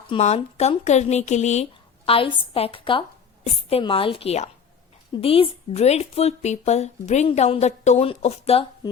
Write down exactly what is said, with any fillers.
तापमान कम करने के लिए आइस पैक का इस्तेमाल किया। These dreadful people bring down the tone of the